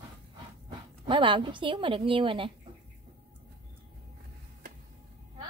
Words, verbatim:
Mới bào chút xíu mà được nhiêu rồi nè.